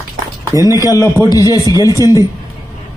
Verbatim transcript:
ఎన్నికల్లో పోటీ చేసి గెలిచింది